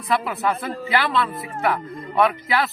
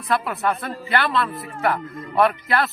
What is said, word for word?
प्रशासन क्या मानसिकता और क्या